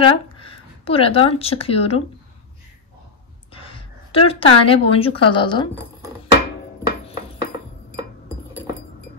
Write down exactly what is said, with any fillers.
Buradan çıkıyorum. dört tane boncuk alalım.